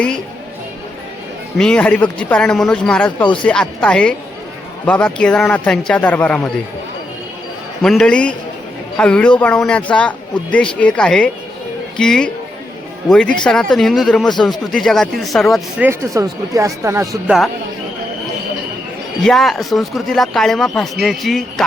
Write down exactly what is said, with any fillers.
मी हरिभक्ती पारायण मनोज महाराज पावसे आत्ता आहे बाबा केदारनाथांच्या दरबारामध्ये. मंडळी, हा व्हिडिओ बनवण्याचा उद्देश एक आहे की वैदिक सनातन हिंदू धर्म संस्कृती जगातील सर्वात श्रेष्ठ संस्कृती असताना सुद्धा या संस्कृतीला काळेमा फासण्याची